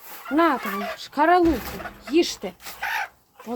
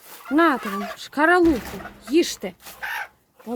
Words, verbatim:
На вам, шкаралупу, їжте.